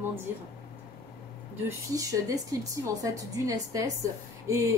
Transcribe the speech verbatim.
comment dire, de fiches descriptives en fait d'une espèce et